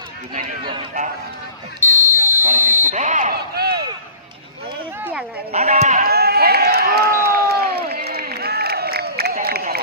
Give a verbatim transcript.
Dimainin dua empat. Balik ke Skuter. Ada.